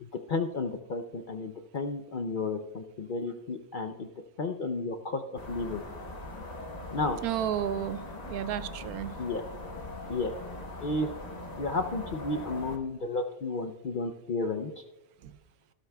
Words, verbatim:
It depends on the person and it depends on your responsibility and it depends on your cost of living. Now, Oh, yeah, that's true. yes, yes. If you happen to be among the lucky ones who don't pay rent,